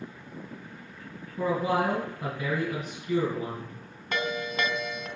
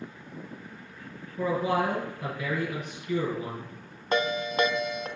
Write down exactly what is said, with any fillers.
For a while, a very obscure one.